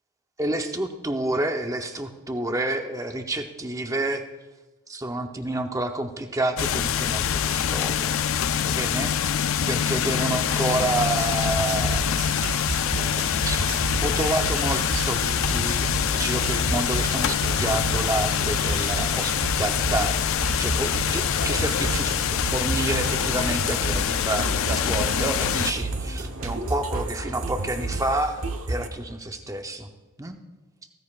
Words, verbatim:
E le strutture, e le strutture eh, ricettive sono un attimino ancora complicate perché molto costose, va bene? Perché devono ancora... Ho trovato molti soliti in giro per il mondo che hanno studiato l'arte della ospitalità, cioè co- che, che servizi fornire effettivamente a chi abita da fuori, però capisci, è un popolo che fino a pochi anni fa era chiuso in se stesso. Mm?